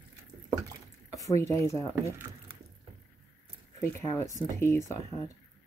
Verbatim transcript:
three days out of it. Three carrots and peas that I had.